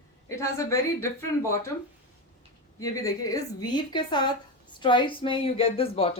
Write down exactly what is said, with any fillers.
It has a very different bottom. ये भी देखिए इस वीव के साथ स्ट्राइप्स में यू गेट दिस बॉटम.